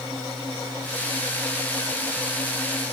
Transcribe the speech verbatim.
(no speech)